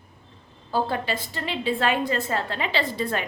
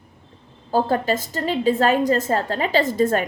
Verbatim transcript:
ఒక టెస్ట్‌ని డిజైన్ చేసే అతనే టెస్ట్ డిజైనర్.